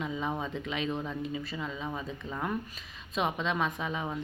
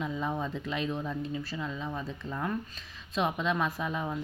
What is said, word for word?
நல்லா வதக்கலாம். இது ஒரு அஞ்சு நிமிஷம் நல்லா வதக்கலாம். ஸோ அப்போ தான் மசாலா வந்து